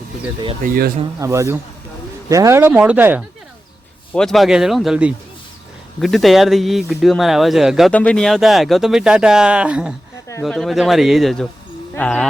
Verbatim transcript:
તૈયાર થઈ ગયો છું આ બાજુ હેડો મોડું થાય પાંચ વાગે છે જલ્દી ગુડ્ડુ તૈયાર થઈ ગઈ ગુડ્ડુ અમારે આવે છે ગૌતમભાઈ નહીં આવતા ગૌતમભાઈ ટાટા ગૌતમભાઈ તમારે એ જજો હા